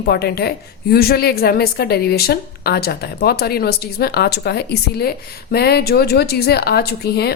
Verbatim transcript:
important है, usually exam में इसका डेरिवेशन आ जाता है, बहुत सारी यूनिवर्सिटीज़ में आ चुका है, इसीलिए मैं जो जो चीज़ें आ चुकी हैं